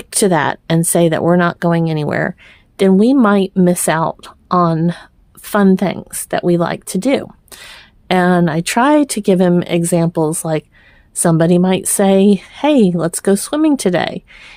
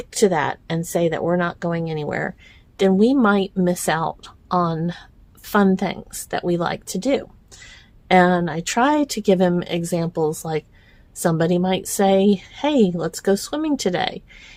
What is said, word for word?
to that and say that we're not going anywhere, then we might miss out on fun things that we like to do. And I try to give him examples like somebody might say, hey, let's go swimming today.